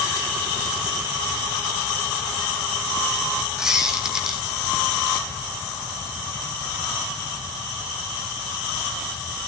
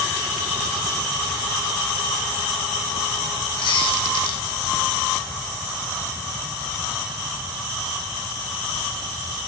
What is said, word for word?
(no speech)